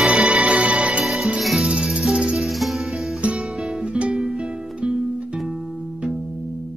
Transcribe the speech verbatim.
(no speech)